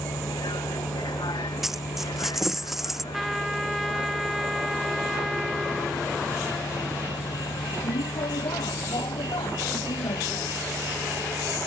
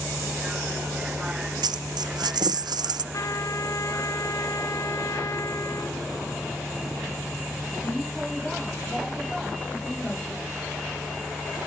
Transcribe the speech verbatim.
Please hurry back while the bus is in motion.